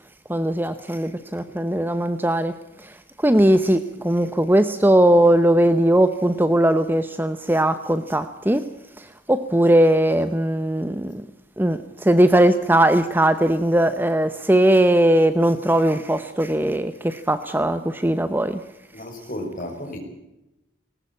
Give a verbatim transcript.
quando si alzano le persone a prendere da mangiare. Quindi sì, comunque questo lo vedi o appunto con la location se ha contatti, oppure mh, se devi fare il, ca il catering, eh, se non trovi un posto che, che faccia la cucina poi. Ma ascolta, poi